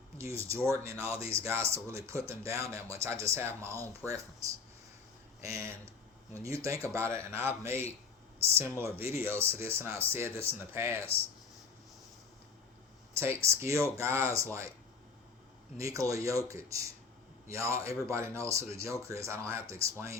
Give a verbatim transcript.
use Jordan and all these guys to really put them down that much. I just have my own preference. And when you think about it, and I've made similar videos to this, and I've said this in the past, take skilled guys like Nikola Jokic. Y'all, everybody knows who the Joker is. I don't have to explain